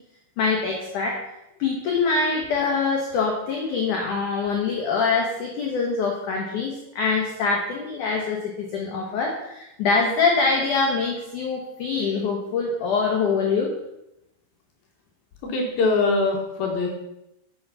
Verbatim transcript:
might expect. People might uh, stop thinking uh, only as citizens of countries and start thinking as a citizen of Earth. Does that idea makes you feel hopeful or overwhelmed? Okay, it, uh, for the